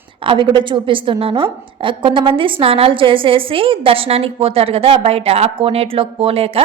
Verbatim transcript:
అవి కూడా చూపిస్తున్నాను. కొంతమంది స్నానాలు చేసేసి దర్శనానికి పోతారు కదా బయట, ఆ కోనేటిలోకి పోలేక